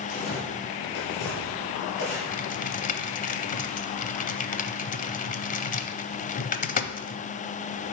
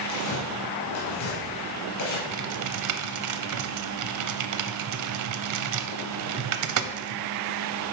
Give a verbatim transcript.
(no speech)